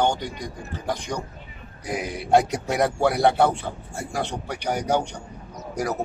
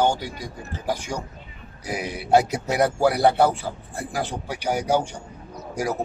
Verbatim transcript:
Otra interpretación, eh, hay que esperar cuál es la causa, hay una sospecha de causa, pero